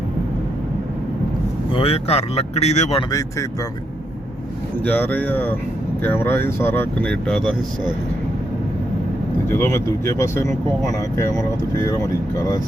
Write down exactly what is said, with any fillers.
ਉਹ ਇਹ ਘਰ ਲੱਕੜੀ ਦੇ ਬਣਦੇ ਇੱਥੇ ਇਦਾਂ ਦੇ ਜਾ ਰਹੇ ਆ ਕੈਮਰਾ। ਇਹ ਸਾਰਾ ਕੈਨੇਡਾ ਦਾ ਹਿੱਸਾ ਹੈ ਤੇ ਜਦੋਂ ਮੈਂ ਦੂਜੇ ਪਾਸੇ ਨੂੰ ਘੁਮਾਉਣਾ ਕੈਮਰਾ ਤੇ ਫੇਰ ਅਮਰੀਕਾ ਦਾ